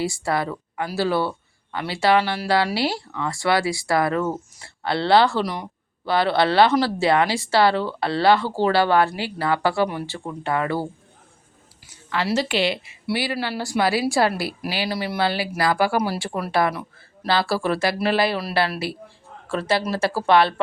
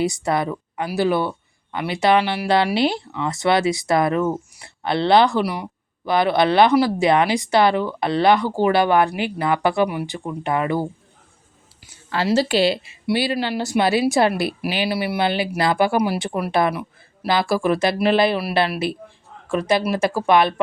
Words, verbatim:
ఇస్తారు, అందులో అమితానందాన్ని ఆస్వాదిస్తారు. అల్లాహును వారు అల్లాహును ధ్యానిస్తారు, అల్లాహు కూడా వారిని జ్ఞాపకం ఉంచుకుంటాడు. అందుకే మీరు నన్ను స్మరించండి, నేను మిమ్మల్ని జ్ఞాపకం ఉంచుకుంటాను. నాకు కృతజ్ఞులై ఉండండి, కృతజ్ఞతకు పాల్ప